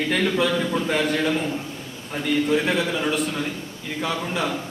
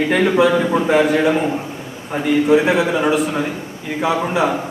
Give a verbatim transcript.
Detailed project report తయారు చేయడము అది త్వరితగతిన నడుస్తున్నది. ఇది కాకుండా